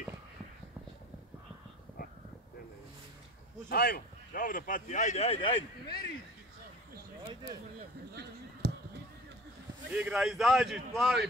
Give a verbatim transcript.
Ajmo, dobro Pati, ajde, ajde, ajde. Igra, izađi, plavi,